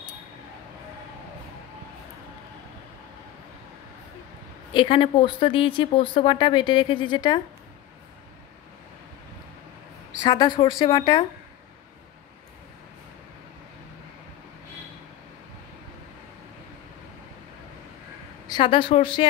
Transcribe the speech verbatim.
এখানে পোস্ত দিয়েছি, পোস্ত বাটা বেটে রেখেছি যেটা, সাদা সর্ষে বাটা, সাদা সর্ষে